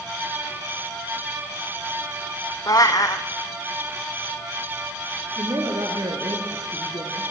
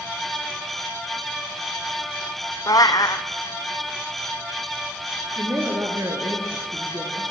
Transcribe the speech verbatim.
Ah. Remember that very interesting, yeah.